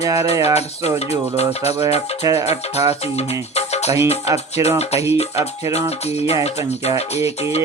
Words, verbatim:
हजार आठ सौ जोड़ो, सब अक्षर अट्ठासी हैं। कहीं अक्षरों कहीं अक्षरों की यह संख्या एक एक